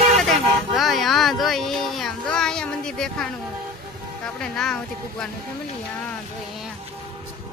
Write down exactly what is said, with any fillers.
હા જો આમ જો અહીંયા મંદિર દેખાણું તો આપણે ના હોતી પૂગવાનું ફેમિલી. હા જો અહીંયા